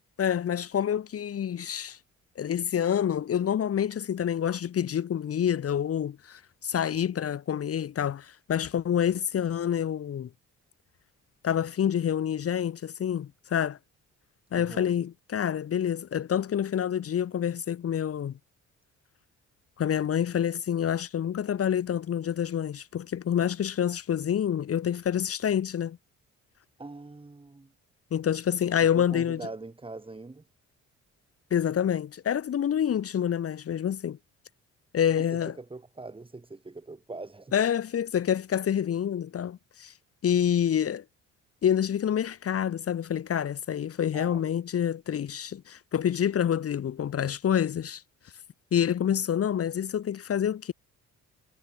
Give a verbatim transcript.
É, mas como eu quis esse ano, eu normalmente assim também gosto de pedir comida ou sair para comer e tal. Mas como esse ano eu tava a fim de reunir gente, assim, sabe? Aí eu Uhum. falei, cara, beleza. É, tanto que no final do dia eu conversei com meu, com a minha mãe e falei assim, eu acho que eu nunca trabalhei tanto no Dia das Mães, porque por mais que as crianças cozinhem, eu tenho que ficar de assistente, né? Ah, Então, tipo assim, aí e eu com mandei no dia. convidado em casa ainda. Exatamente. Era todo mundo íntimo, né? Mas mesmo assim. Não, você É, fica preocupado, eu sei que você fica preocupado. é fixo, você quer ficar servindo e tal. E, e ainda tive que ir no mercado, sabe? Eu falei, cara, essa aí foi realmente triste. Porque eu pedi para Rodrigo comprar as coisas e ele começou, não, mas isso eu tenho que fazer o quê?